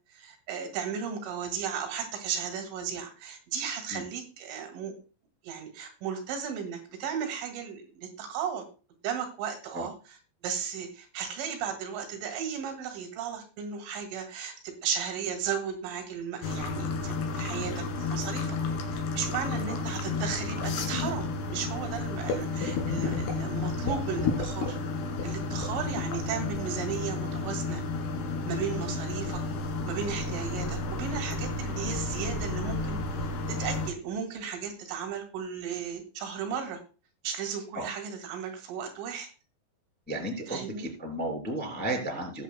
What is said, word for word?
آآ تعملهم كوديعة أو حتى كشهادات وديعة، دي إمم. هتخلّيك آآ م يعني ملتزم إنك بتعمل حاجة ل للتقاعد، قدّامك وقت آه، آه. بس هتلاقي بعد الوقت ده أي مبلغ يطلع لك منه حاجة تبقى شهرية تزوّد معاك الم يعني في حياتك وفي مصاريفك، مش معنى إن أنت هتدّخر يبقى تتحرم، مش هو ده الم ال ال المطلوب من الادّخار، الادّخار يعني تعمل ميزانية متوازنة ما بين مصاريفك وما بين احتياجاتك وبين الحاجات اللي هي الزيادة اللي ممكن تتأجل وممكن حاجات تتعمل كل شهر مرة، مش لازم كل آه. حاجة تتعمل في وقت واحد، يعني أنتِ قصدِك فاهمني؟ يبقى الموضوع عادة عندي